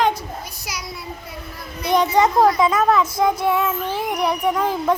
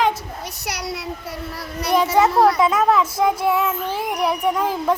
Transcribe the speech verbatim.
विशाल नंतर मग याचा खोटं नाव हर्षा जे आणि रिअलचं नाव हिंबल